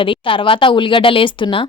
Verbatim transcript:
తర్వాత ఉల్లిగడ్డలు వేస్తున్నా.